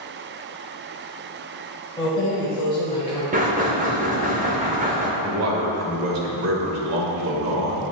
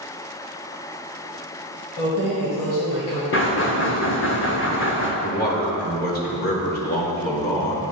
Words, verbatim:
Opening and closing my contract. The water and the wisdom rivers long flowed on,